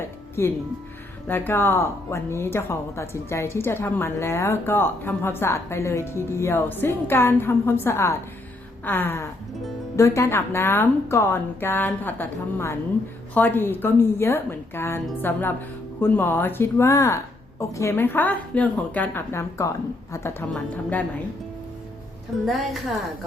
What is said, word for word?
กินแล้วก็วันนี้เจ้าของตัดสินใจที่จะทำหมันแล้วก็ทำความสะอาดไปเลยทีเดียวซึ่งการทำความสะอาดโดยการอาบน้ำก่อนการผ่าตัดทำหมันข้อดีก็มีเยอะเหมือนกันสำหรับคุณหมอคิดว่าโอเคไหมคะเรื่องของการอาบน้ำก่อนผ่าตัดทำหมันทำได้ไหมทำได้ค่ะ